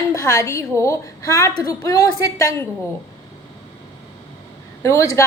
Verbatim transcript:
भारी हो, हाथ रुपयों से तंग हो, रोजगार